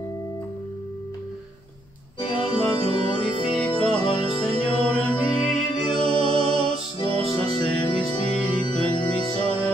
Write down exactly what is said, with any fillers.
(no speech)